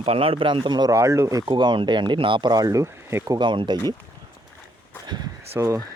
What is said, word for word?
పల్నాడు ప్రాంతంలో రాళ్ళు ఎక్కువగా ఉంటాయండి, నాపరాళ్ళు ఎక్కువగా ఉంటాయి. సో